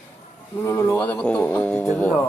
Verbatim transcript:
Lo lo lo lo ada betul.